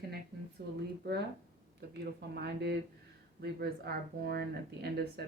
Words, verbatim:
Connecting to a Libra, the beautiful minded. Libras are born at the end of September.